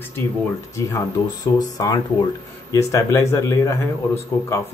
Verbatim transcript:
साठ वोल्ट, जी हाँ दो सौ साठ वोल्ट ये स्टेबलाइजर ले रहा है और उसको काफी